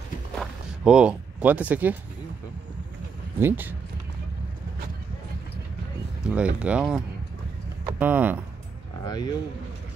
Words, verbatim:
Ô, oh, quanto é esse aqui? vinte? Legal, né? Ah. Aí eu